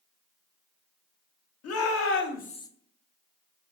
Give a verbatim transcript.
Loose!